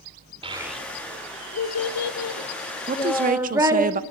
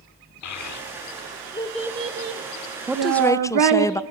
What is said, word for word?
What does Rachel say about